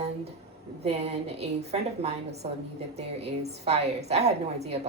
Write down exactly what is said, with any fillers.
And then a friend of mine was telling me that there is fires. I had no idea about